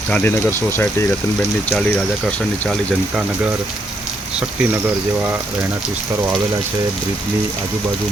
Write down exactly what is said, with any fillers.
Gandhinagar society, રતનબેનની ચાલી, રાજાકર્ષણની ચાલી, જનતાનગર, શક્તિનગર જેવા રહેણાંક વિસ્તારો આવેલા છે. બ્રિજની આજુબાજુ